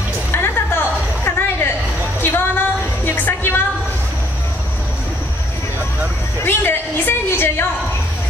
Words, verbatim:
あなたと叶える希望の行く先はウィングにせんにじゅうよん